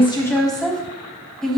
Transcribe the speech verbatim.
Mister Joseph?